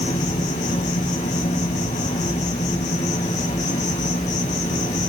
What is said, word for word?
(no speech)